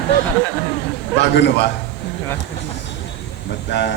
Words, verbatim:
Bago na ba? But uh,